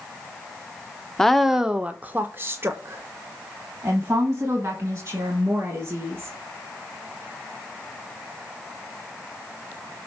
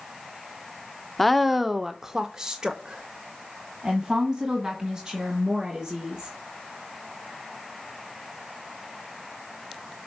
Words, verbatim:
Oh, a clock struck, and Thong settled back in his chair more at his ease.